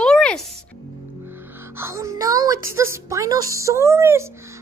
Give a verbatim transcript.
Spinosaurus! Oh no, it's the Spinosaurus!